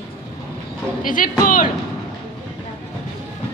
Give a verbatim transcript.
Tes épaules.